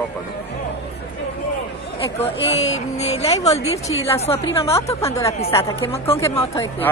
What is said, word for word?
Ecco, e lei vuol dirci la sua prima moto quando l'ha acquistata? Che, con che moto è qui?